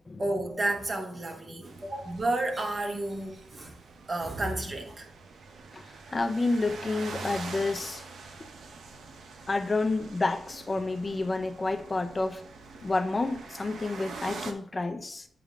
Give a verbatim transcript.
Oh, that sounds lovely. Where are you uh, considering? I've been looking at this Adirondacks or maybe even a quiet part of Vermont, something with hiking trails.